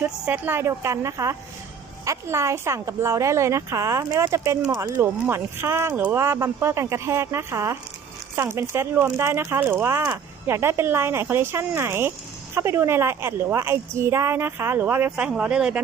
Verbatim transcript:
ชุดเซตลายเดียวกันนะคะแอดไลน์สั่งกับเราได้เลยนะคะไม่ว่าจะเป็นหมอนหลุมหมอนข้างหรือว่าบัมเปอร์กันกระแทกนะคะสั่งเป็นเซตรวมได้นะคะหรือว่าอยากได้เป็นลายไหนคอลเลคชันไหนเข้าไปดูในไลน์แอดหรือว่า ไอ จี ได้นะคะหรือว่าเว็บไซต์ของเราได้เลย